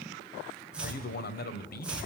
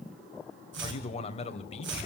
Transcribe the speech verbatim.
Are you the one I met on the beach?